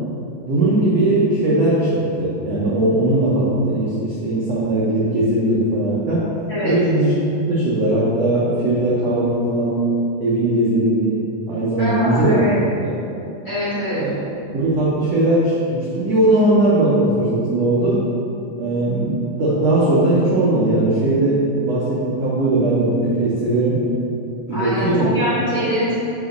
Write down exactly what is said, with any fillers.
Bunun gibi şeyler çıktı. Yani o onun da patentini is- işte insanlar gidip gezebiliyordu falan filan. Öyle Evet. müze taşıdılar. Hatta Frida Kahlo'nun falan evini gezebildiğin, aynı zamanda Aa, müze evet. yapmışlar. Evet, evet. Böyle tatlı şeyler çıkmıştı. Bir o zamanlar bakma fırsatım oldu. Ee, da- daha sonra da hiç olmadı yani. Şeyde bahsettiğin tabloyu da ben de epey severim. Bir Aynen, bakayım çok yani. yani şeyleri